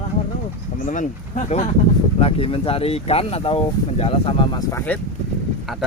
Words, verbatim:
Teman-teman, tuh lagi mencari ikan atau menjala sama Mas Fahid. Ada